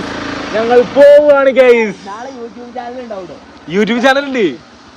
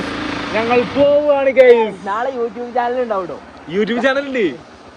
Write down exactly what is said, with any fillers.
ഞങ്ങൾ പോവാണ് ഗൈസ്. നാളെ യൂട്യൂബ് ചാനൽ ഉണ്ടാവും. യൂട്യൂബ് ചാനൽ ഉണ്ട്.